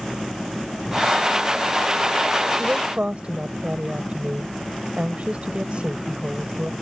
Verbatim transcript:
She was fast enough to hurry out to me, anxious to get safe before it grew